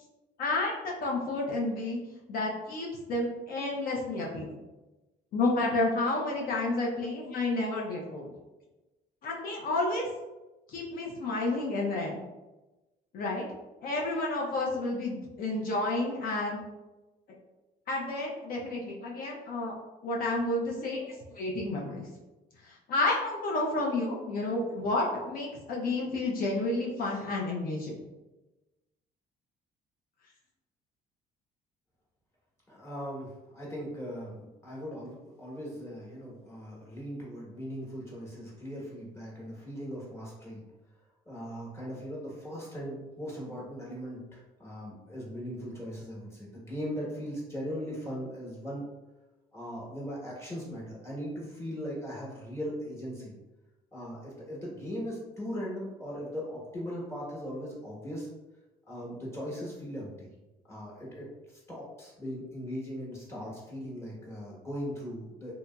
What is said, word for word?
And the comfort in B that keeps them endlessly appealing. No matter how many times I play, I never get bored. And they always keep me smiling in the end, right? Every one of us will be enjoying, and at the end, definitely, again, uh, what I'm going to say is creating memories. I want to know from you, you know, what makes a game feel genuinely fun and engaging? Um, I think uh, I would al- always, uh, you know, uh, lean toward meaningful choices, clear feedback, and a feeling of mastery. Uh, kind of, you know, the first and most important element um, is meaningful choices. I would say the game that feels genuinely fun is one uh, where my actions matter. I need to feel like I have real agency. Uh, if the if the game is too random, or if the optimal path is always obvious, um, the choices feel empty. Uh, it, it stops being engaging and starts feeling like uh, going through the